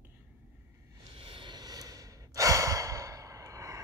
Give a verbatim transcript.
(no speech)